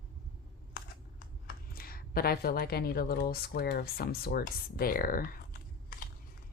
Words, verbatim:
But I feel like I need a little square of some sorts there.